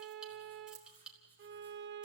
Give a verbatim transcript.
(no speech)